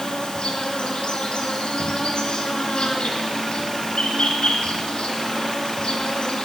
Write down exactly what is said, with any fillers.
(no speech)